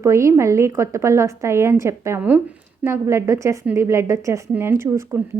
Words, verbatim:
పోయి మళ్ళీ కొత్త పళ్ళు వస్తాయి అని చెప్పాము. నాకు బ్లడ్ వచ్చేస్తుంది బ్లడ్ వచ్చేస్తుంది అని చూసుకుంటున్నాను.